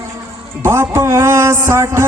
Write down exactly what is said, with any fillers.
बाप साठ